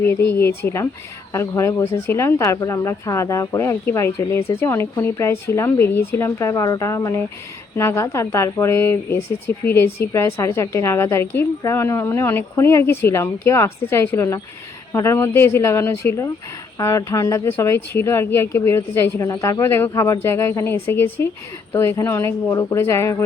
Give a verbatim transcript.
বিয়েতেই গিয়েছিলাম আর ঘরে বসেছিলাম। তারপর আমরা খাওয়া দাওয়া করে আর কি বাড়ি চলে এসেছি। অনেকক্ষণই প্রায় ছিলাম, বেরিয়েছিলাম প্রায় বারোটা মানে নাগাদ, আর তারপরে এসেছি ফিরেছি প্রায় সাড়ে চারটে নাগাদ আর কি। প্রায় মানে অনেকক্ষণই আর কি ছিলাম, কেউ আসতে চাইছিল না, নটার মধ্যে এসি লাগানো ছিল আর ঠান্ডাতে সবাই ছিল আর কি, আর কেউ বেরোতে চাইছিল না। তারপর দেখো খাবার জায়গা এখানে এসে গেছি, তো এখানে অনেক বড় করে জায়গা করে